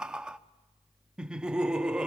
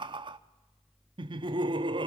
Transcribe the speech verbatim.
(no speech)